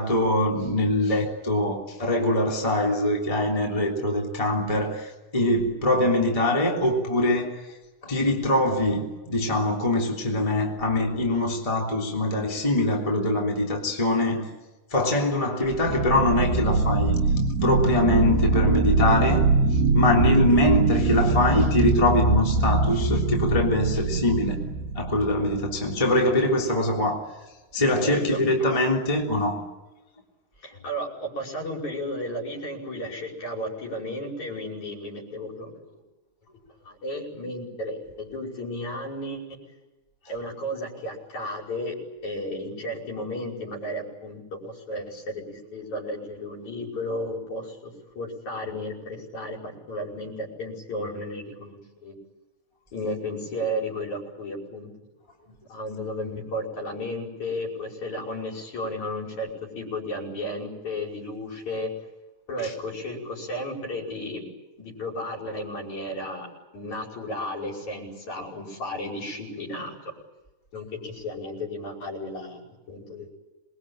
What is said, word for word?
nel letto regular size che hai nel retro del camper e provi a meditare, oppure ti ritrovi, diciamo, come succede a me, a me in uno status magari simile a quello della meditazione, facendo un'attività che però non è che la fai propriamente per meditare, ma nel mentre che la fai ti ritrovi in uno status che potrebbe essere simile a quello della meditazione. Cioè vorrei capire questa cosa qua, se la cerchi direttamente o no. Allora, ho passato un periodo della vita in cui la cercavo attivamente, quindi mi mettevo proprio e mentre negli ultimi anni è una cosa che accade e in certi momenti magari appunto posso essere disteso a leggere un libro, posso sforzarmi nel prestare particolarmente attenzione nel riconoscere i miei pensieri, quello a cui appunto sto, dove mi porta la mente, può essere la connessione con un certo tipo di ambiente, di luce, però ecco cerco sempre di di provarla in maniera naturale, senza un fare disciplinato, non che ci sia niente di male nella, appunto,